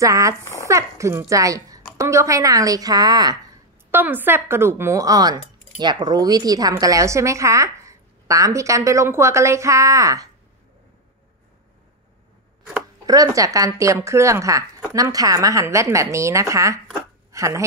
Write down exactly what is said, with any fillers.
จ๋าแซ่บถึงใจต้องยกให้นางเลยค่ะต้มแซ่บกระดูกหมูอ่อนอยากรู้วิธีทำกันแล้วใช่ไหมคะตามพี่กันไปลงครัวกันเลยค่ะเริ่มจากการเตรียมเครื่องค่ะนำข่ามาหั่นแว่นแบบนี้นะคะหั่นให้